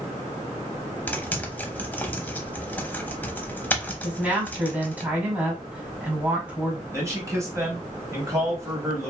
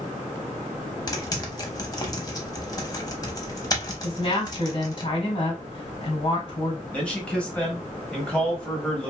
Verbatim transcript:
His master then tied him up and walked toward. Then she kissed them and called for her little